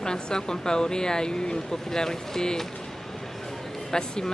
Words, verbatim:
François Compaoré a eu une popularité pas si mal.